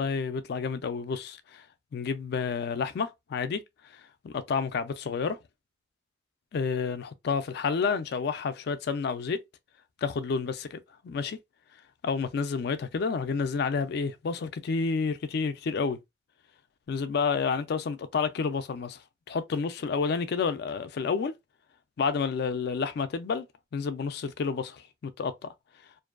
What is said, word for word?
والله بيطلع جامد قوي. بص، نجيب آه، لحمة عادي، ونقطعها مكعبات صغيرة. آه، نحطها في الحلة، نشوحها في شوية سمنة أو زيت، تاخد لون بس كده ماشي. أول ما تنزل ميتها كده، نروح جايين نازلين عليها بإيه؟ بصل كتير كتير كتير قوي. ننزل بقى، يعني أنت مثلا بتقطع لك كيلو بصل مثلا، تحط النص الأولاني كده وال- في الأول. بعد ما ال- اللحمة تدبل، ننزل بنص الكيلو بصل متقطع.